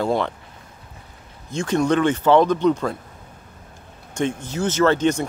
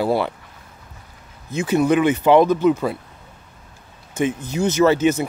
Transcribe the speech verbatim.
I want. You can literally follow the blueprint to use your ideas and